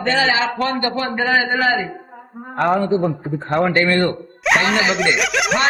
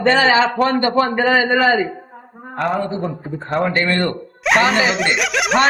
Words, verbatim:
દેલારી આ ફોન તો ફોન દેલારી દેલારી આવવાનું તો પણ ખાવાનો ટાઈમ આવ્યો ટાઈમ ને બગડે